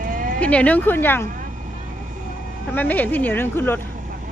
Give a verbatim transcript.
พี่เหนียวนึ่งขึ้นยังทำไมไม่เห็นพี่เหนียวนึ่งขึ้นรถ